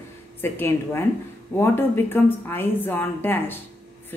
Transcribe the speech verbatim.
Second one, water becomes ice on dash.